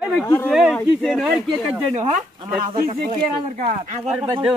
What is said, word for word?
কিসে কিসে নয় কে কাজ জানো হ্যাঁ কিসে কে আধার কার্ড